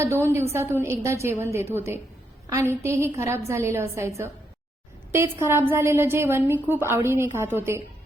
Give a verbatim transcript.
दोन दिवसातून एकदा जेवण देत होते आणि तेही खराब झालेलं असायचं. तेच खराब झालेलं जेवण मी खूप आवडीने खात होते.